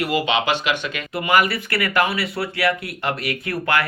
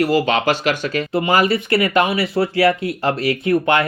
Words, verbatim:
कि वो वापस कर सके। तो मालदीव्स के नेताओं ने सोच लिया कि अब एक ही उपाय है